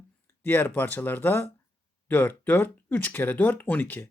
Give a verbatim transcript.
Diğer parçalarda dört, dört, üç kere dört, on iki.